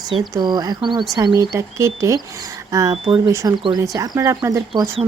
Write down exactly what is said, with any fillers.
তো এখন হচ্ছে আমি এটা কেটে পরিবেশন করে নিয়েছি। আপনারা আপনাদের পছন্দ